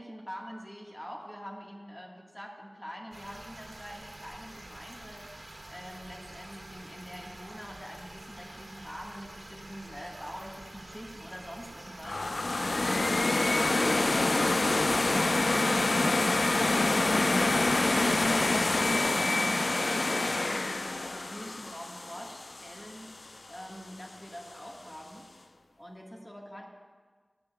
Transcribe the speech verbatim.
Den Rahmen sehe ich auch. Wir haben ihn, äh, wie gesagt, im Kleinen, wir haben ihn ja sogar in der kleinen Gemeinde äh, letztendlich, in, in der ich wohne, unter einem gewissen rechtlichen Rahmen mit bestimmten äh, baurechtlichen Pflichten oder sonst irgendwas. Dass wir das auch haben. Und jetzt hast du aber gerade